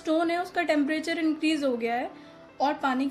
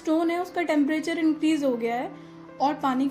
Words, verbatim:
stone है उसका temperature increase हो गया है और पानी